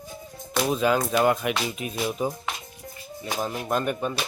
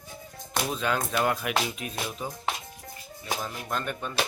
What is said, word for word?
তবু যাং যাওয়া খাই ডিউটি যেহেতু বান্ধব বান্ধব বান্ধব